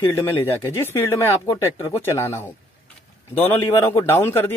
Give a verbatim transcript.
Field में ले जाके, जिस फील्ड में आपको ट्रैक्टर को चलाना हो। दोनों लीवरों को डाउन कर दिया।